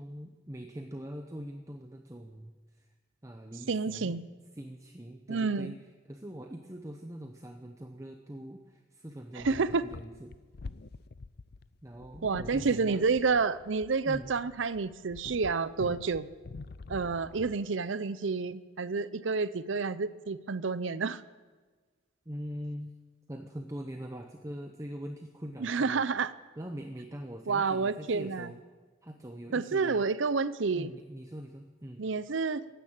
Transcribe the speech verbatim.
每天都要做运动的那种啊、理心想情，心情，对对对。嗯。可是我一直都是那种三分钟热度，四分钟热度这样子，然后哇，我这样其实你就想要，这一个你这一个嗯，状态，你持续啊多久？呃，一个星期、两个星期，还是一个月、几个月，还是几很多年呢？嗯，很很多年了吧，这个这个问题困扰着我。然后每每当我想要哇，我的静下去天呐！的时候，它总有可一些，是我一个问题，嗯，你你说你说，嗯你也是